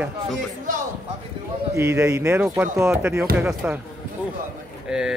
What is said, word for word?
Super. ¿Y de dinero cuánto ha tenido que gastar? Uh, eh.